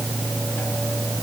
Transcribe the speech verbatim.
(no speech)